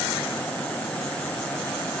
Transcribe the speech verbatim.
(no speech)